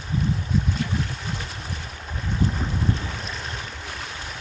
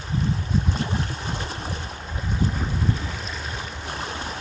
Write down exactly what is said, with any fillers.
(no speech)